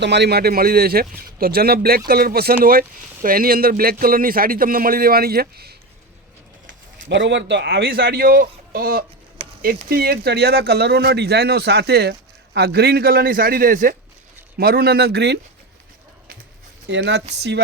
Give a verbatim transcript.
તમારી માટે મળી રહે છે। તો જેને બ્લેક કલર પસંદ હોય તો એની અંદર બ્લેક કલરની સાડી તમને મળી રહેવાની છે, બરાબર। તો આવી સાડીઓ એકથી એક ચડિયાતા કલરોનો ડિઝાઇનો સાથે આ ગ્રીન કલરની સાડી રહેશે, મરૂન અને ગ્રીન, એના સિવાય